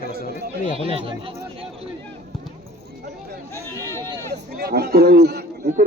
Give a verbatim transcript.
আমি এখন আসলাম।